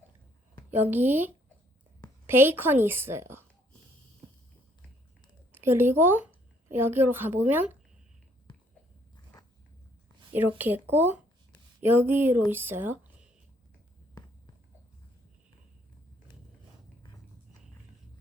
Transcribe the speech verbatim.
여기 베이컨이 있어요. 그리고 여기로 가보면 이렇게 있고 여기로 있어요.